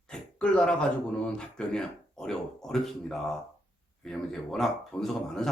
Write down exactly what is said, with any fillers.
댓글 달아가지고는 답변이 어려, 어렵습니다. 왜냐면 이제 워낙 변수가 많은